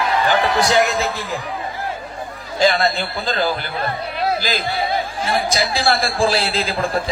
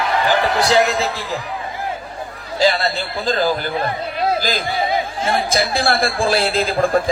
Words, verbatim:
ಯಾವತ್ತು ಖುಷಿ ಆಗೈತೆ ಈಗ ಏ ಅಣ್ಣ ನೀವು ಕುಂದ್ರಿ ಹುಲಿಗಳು ಲೇ ಚಂಟಿನ ಹಾಕಕ್ ಬರಲ್ಲ ಎದಿ ಎದಿ ಪಡ್ಕೊತ